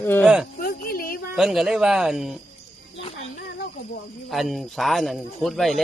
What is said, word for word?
เออเพิ่งอีหลีว่าเพิ่นก็เลยว่าอันอันสานั่นพูดไว้